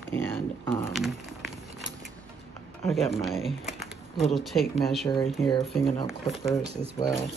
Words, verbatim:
And um, I got my little tape measure in here, fingernail clippers as well.